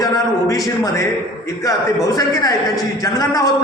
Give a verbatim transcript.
OBC मध्ये इतका ते बहुसंख्येने आहे, त्यांची जनगणना होत